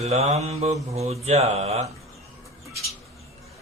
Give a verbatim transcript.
लंबभुजा